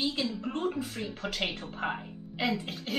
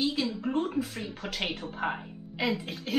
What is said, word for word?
vegan gluten-free potato pie. And it